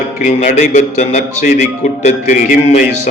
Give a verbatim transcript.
நடைபெற்ற நற்செய்தி கூட்டத்தில் கிம்மை